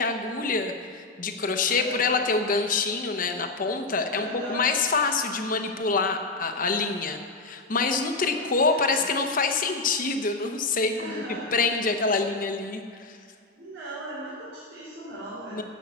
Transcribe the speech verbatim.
agulha de crochê, por ela ter o ganchinho, né, na ponta, é um pouco mais fácil de manipular a, a linha. Mas no tricô parece que não faz sentido, eu não sei como que prende aquela linha ali. Não, é muito difícil não, é.